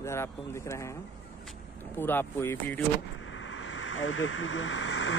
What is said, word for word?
इधर आपको हम दिख रहे हैं पूरा, आपको ये वीडियो और देख लीजिए।